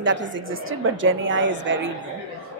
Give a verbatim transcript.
that has existed, but Gen A I is very new.